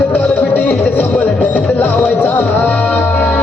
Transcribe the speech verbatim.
लावायचा